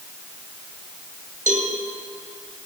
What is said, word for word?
(no speech)